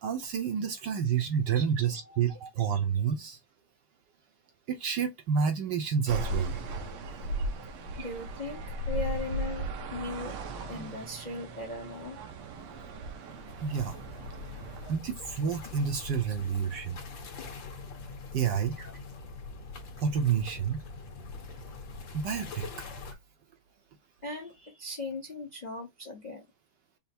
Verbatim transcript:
I'll say industrialization didn't just shape economies, it shaped imaginations as well. Do you think we are in a new industrial era now? Yeah, with the fourth industrial revolution, A I, automation, biotech. And it's changing jobs again.